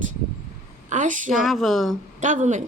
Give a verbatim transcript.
As your Gover- government